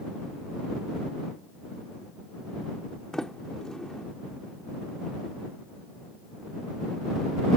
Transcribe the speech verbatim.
(no speech)